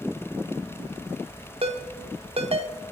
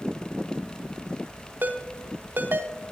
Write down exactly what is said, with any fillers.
(no speech)